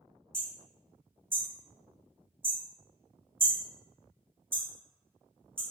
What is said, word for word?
(no speech)